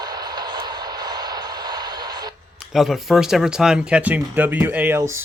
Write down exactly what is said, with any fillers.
That was my first ever time catching W A L C.